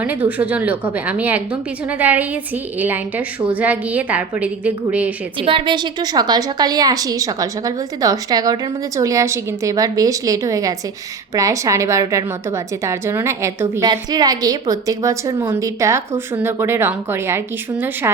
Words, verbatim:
মানে দুশো জন লোক হবে। আমি একদম পিছনে দাঁড়িয়েছি, এই লাইনটা সোজা গিয়ে তারপর এদিক দিয়ে ঘুরে এসেছি। এবার বেশ একটু সকাল সকালই আসি, সকাল সকাল বলতে দশটা এগারোটার মধ্যে চলে আসি, কিন্তু এবার বেশ লেট হয়ে গেছে, প্রায় সাড়ে বারোটার মতো বাজে। তার জন্য না এত ভিড়। রাত্রির আগে প্রত্যেক বছর মন্দিরটা খুব সুন্দর করে রং করে, আর কি সুন্দর